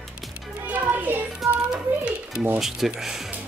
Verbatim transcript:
回して。